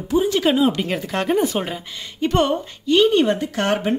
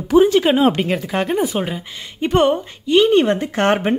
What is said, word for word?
புரிஞ்சுக்கணும் அப்படிங்கிறதுக்காக நான் சொல்கிறேன். இப்போது ஈனி வந்து கார்பன்,